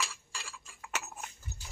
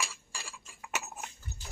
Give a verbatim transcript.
(no speech)